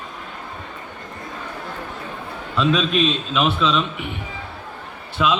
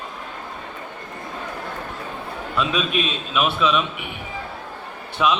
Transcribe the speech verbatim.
అందరికీ నమస్కారం. చాలా